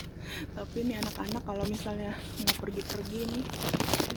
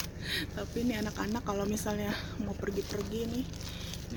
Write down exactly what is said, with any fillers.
Tapi ini anak-anak kalau misalnya nggak pergi-pergi nih